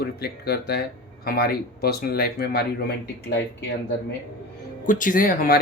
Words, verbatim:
reflect करता है हमारी पर्सनल लाइफ में, हमारी रोमांटिक लाइफ के अंदर में कुछ चीज़ें हमारे